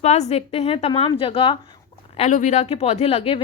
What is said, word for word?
पास देखते हैं तमाम जगह एलोवेरा के पौधे लगे हुए